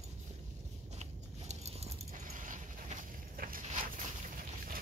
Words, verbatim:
(no speech)